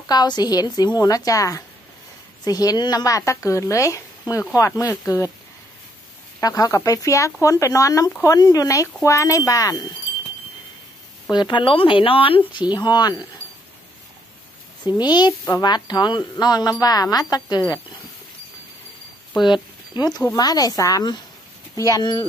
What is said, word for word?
เก้าสิเห็นสีหูนะจ้าสิเห็นน้ำว่าตะเกิดเลยมือคลอดมือเกิดแล้วเขาก็ไปเฟี้ยค้นไปนอนน้ำค้นอยู่ในครัวในบ้านเปิดพัดลมให้นอนฉี่ห้อนสิมีประวัติของน้องน้ำว่ามาตะเกิดเปิดยูทูบมาได้สามเรียน